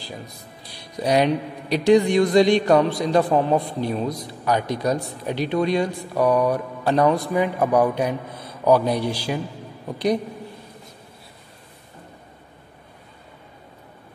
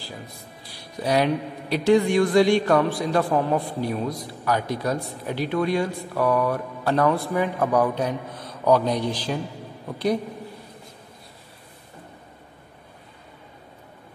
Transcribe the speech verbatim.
and it is usually comes in the form of news, articles, editorials or announcement about an organization. Okay.